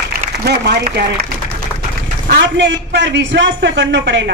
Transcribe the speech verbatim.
वो हमारी गारंटी। आपने एक बार विश्वास तो करना पड़ेगा।